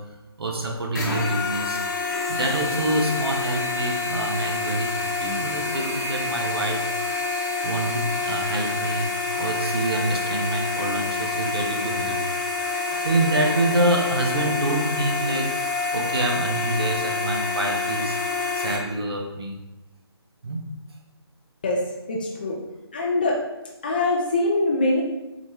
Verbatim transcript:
or supporting the business. That also small help make uh, men very happy because they think that my wife want to uh, help me or she understand my problem, so she's ready to help. So in that way, the husband don't think like, okay, I'm earning less and my wife is sad because of me. Hmm? Yes, it's true. And uh, I have seen many